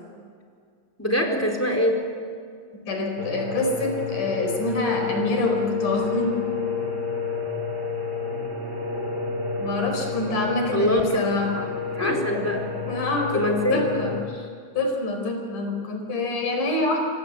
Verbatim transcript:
بجد كان اسمها ايه؟ كانت قصة آه، اسمها أميرة والقطار. معرفش، كنت عاملة كده ليه الله، بصراحة. عسل بقى، اه كنت رومانسية. طفلة طفلة طفلة كنت يعني هي